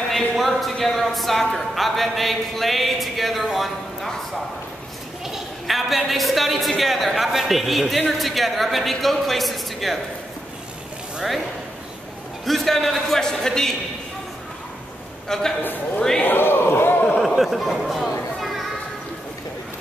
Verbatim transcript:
They work together on soccer. I bet they play together on not soccer. I bet they study together. I bet they eat dinner together. I bet they go places together. Right? Who's got another question? Hadid. Okay. Three.